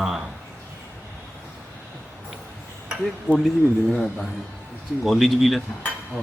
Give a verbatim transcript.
ਇਹ ਕੋਲੀ 'ਚ ਵੀ ਦਿੰਦੇ ਨੇ ਇਦਾਂ ਇਹ ਕੋਲੀ 'ਚ ਵੀ ਲੈ